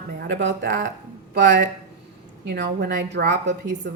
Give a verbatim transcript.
mad about that. But, you know, when I drop a piece of